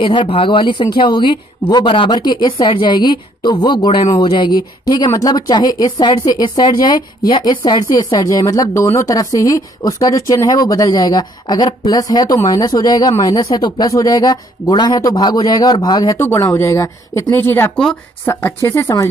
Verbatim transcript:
इधर भाग वाली संख्या होगी वो बराबर के इस साइड जाएगी तो वो गुणे में हो जाएगी। ठीक है, मतलब चाहे इस साइड से इस साइड जाए या इस साइड से इस साइड जाए, मतलब दोनों तरफ से ही उसका जो चिन्ह है वो बदल जाएगा। अगर प्लस है तो माइनस हो जाएगा, माइनस है तो प्लस हो जाएगा, गुणा है तो भाग हो जाएगा और भाग है तो गुणा हो जाएगा। इतनी चीज आपको अच्छे से समझ